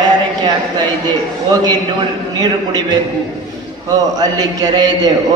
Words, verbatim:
ತಯಾರಿಕೆ ಆಗ್ತಾ ಇದೆ, ಹೋಗಿ ನೀರು ಕುಡಿಬೇಕು. ಓ ಅಲ್ಲಿ ಕೆರೆ ಇದೆ.